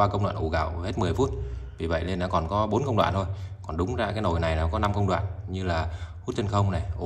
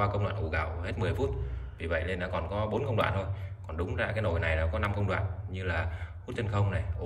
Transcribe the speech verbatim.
qua công đoạn ủ gạo hết mười phút, vì vậy nên nó còn có bốn công đoạn thôi. Còn đúng ra cái nồi này nó có năm công đoạn, như là hút chân không này,